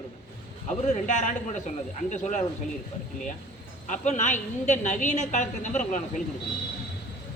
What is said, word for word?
அவர் ரெண்டாயிரம் ஆண்டுக்கு முன்னாடி சொன்னது அந்த சொல்ல அவர் சொல்லியிருப்பார் இல்லையா? அப்போ நான் இந்த நவீன காலத்துக்கு நம்பர் உங்களை நான் சொல்லிக் கொடுக்கணும்.